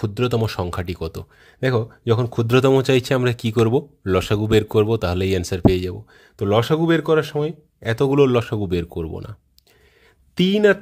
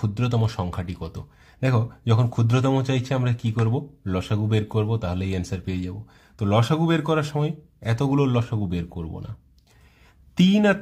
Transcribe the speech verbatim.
ক্ষুদ্রতম সংখ্যাটি কত। দেখো যখন ক্ষুদ্রতম চাইছে আমরা কি করব, লসাগু বের করব, তাহলে এই অ্যান্সার পেয়ে যাব। তো লসাগু বের করার সময় এতগুলো লসাগু বের করব না, তিন আর